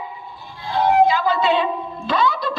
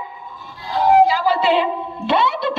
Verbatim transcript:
क्या बोलते हैं, बहुत